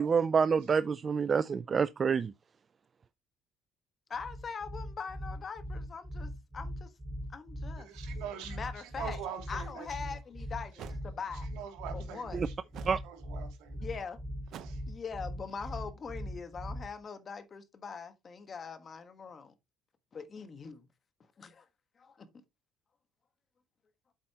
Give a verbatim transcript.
You wouldn't buy no diapers for me? That's that's crazy. I didn't say I wouldn't buy no diapers. I'm just, I'm just, I'm just. She knows, she, Matter of fact, I don't have any diapers to buy. She knows what I'm saying. She knows what I'm saying. Yeah, yeah, but my whole point is I don't have no diapers to buy. Thank God, mine are grown. But anywho.